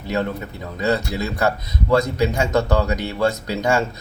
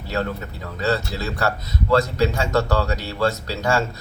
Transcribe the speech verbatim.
เลี้ยวลงเด้อพี่น้องเด้ออย่าลืมครับว่าสิเป็นทางต่อๆก็ดีว่าสิเป็นทาง